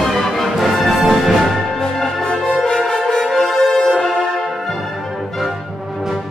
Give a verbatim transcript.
(no speech)